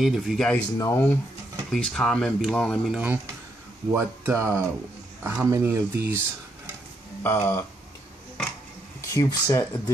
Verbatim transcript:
If you guys know, please comment below and let me know what uh, how many of these uh, CubeSat